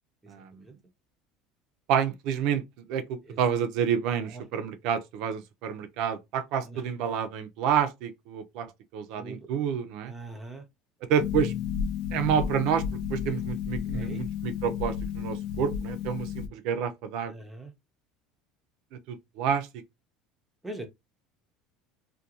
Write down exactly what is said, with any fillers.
Ahm, Exatamente. Pá, infelizmente é aquilo que tu estavas a dizer e bem, nos Claro, supermercados, tu vais ao supermercado, está quase tudo aham, embalado em plástico, o plástico é usado em tudo. tudo, não é? Aham, Até depois é mau para nós, porque depois temos muito mic- ok. muitos microplásticos no nosso corpo, né? Até uma simples garrafa de água Aham. é tudo plástico. Pois é.